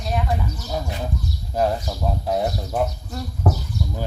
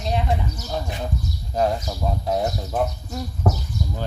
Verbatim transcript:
แอร์เขาหนังเออเออแล้วเขาบอลใจแล้วเขาบอก